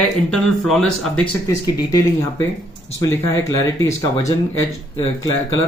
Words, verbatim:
internal flawless, आप देख सकते हैं इसकी डिटेलिंग यहाँ पे इसमें लिखा है क्लैरिटी, इसका वजन, एज, कलर